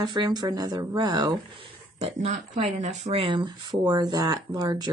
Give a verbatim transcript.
enough room for another row, but not quite enough room for that larger